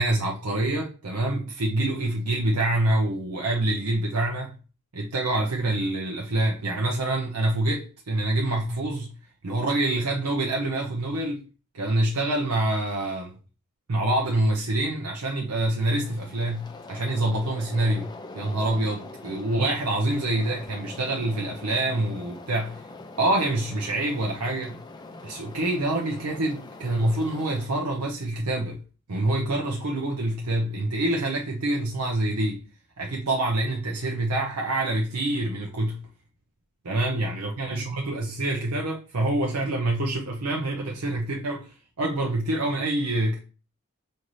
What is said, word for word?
ناس عبقرية تمام في الجيل في الجيل بتاعنا وقبل الجيل بتاعنا اتجهوا على فكرة لل- للأفلام. يعني مثلا أنا فوجئت إن نجيب محفوظ اللي هو الراجل اللي خد نوبل قبل ما ياخد نوبل كان اشتغل مع مع بعض الممثلين عشان يبقى سيناريست في أفلام، عشان يظبط لهم السيناريو. يا نهار أبيض، وواحد عظيم زي ده كان بيشتغل في الأفلام وبتاع. اه هي مش مش عيب ولا حاجة، بس اوكي ده راجل كاتب كان المفروض ان هو يتفرغ بس للكتابه وان هو يكرس كل جهد للكتاب. انت ايه اللي خلاك تتجه لصناعه زي دي؟ اكيد طبعا لان التاثير بتاعها اعلى بكتير من الكتب. تمام، يعني لو كان شغلته الاساسيه الكتابه فهو ساعه لما يخش في افلام هيبقى تاثيرها كتير قوي، اكبر بكتير قوي من اي